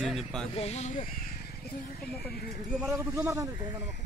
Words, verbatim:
Di depan.